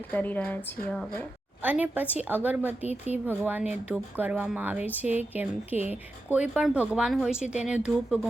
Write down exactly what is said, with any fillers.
કરી રહ્યા છીએ હવે. અને પછી અગરબત્તીથી ભગવાનને ધૂપ કરવામાં આવે છે, કેમ કે કોઈ પણ ભગવાન હોય છે તેને ધૂપ